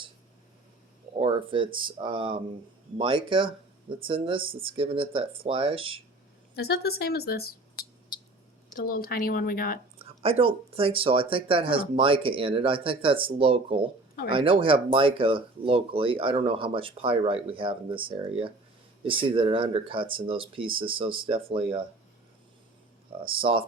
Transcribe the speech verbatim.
or if it's um, mica that's in this that's giving it that flash. Is that the same as this? The little tiny one we got? I don't think so. I think that has oh. mica in it. I think that's local. Okay. I know we have mica locally. I don't know how much pyrite we have in this area. You see that it undercuts in those pieces, so it's definitely a, a soft